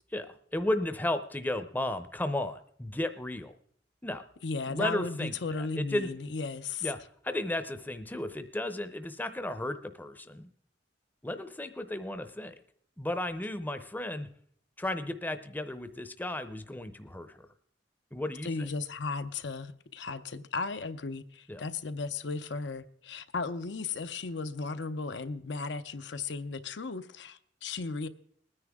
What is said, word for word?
Yeah, it wouldn't have helped to go, "Mom, come on, get real." No, Yeah, let that her would be think that. totally It didn't. mean, Yeah, yes. I think that's the thing too. If it doesn't if it's not gonna hurt the person, let them think what they wanna think. But I knew my friend trying to get back together with this guy was going to hurt her. What do you So you think? just had to had to I agree. Yeah. That's the best way for her. At least if she was vulnerable and mad at you for saying the truth, she re